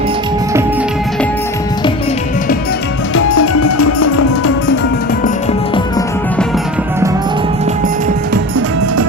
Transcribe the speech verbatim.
(no speech)